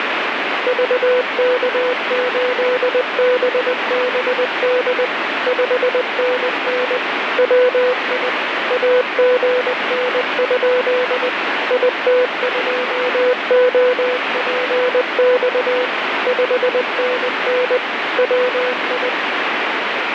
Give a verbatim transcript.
(no speech)